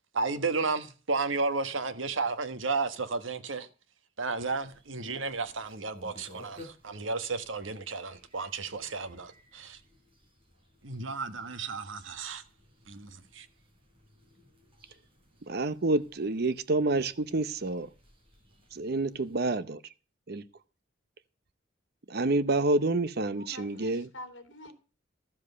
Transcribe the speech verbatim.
بعید بدونم با هم یار باشن. یه شهروند اینجا هست، به خاطر اینکه به نظرم اینجوری نمیرفتن همدیگه رو باکس کنن، همدیگه رو صفر تارگت میکردن، با هم چشم باز کرده بودن. اینجا حداقل شهروند هست. محمود یکتا مشکوک نیستا، ذهن تو بردار ول کن. امیر بهادر میفهمی چی میگه؟